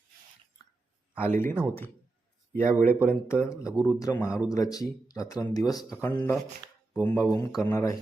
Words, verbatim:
आलेली नव्हती. या वेळेपर्यंत लघुरुद्र महारुद्राची रात्रंदिवस अखंड बोंबाबोंब करणारा